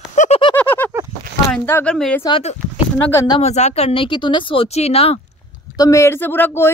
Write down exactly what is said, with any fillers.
आइंदा अगर मेरे साथ इतना गंदा मजाक करने की तूने सोची ना तो मेरे से बुरा कोई